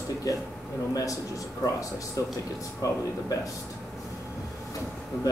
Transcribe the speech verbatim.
to get, you know, messages across. I still think it's probably the best.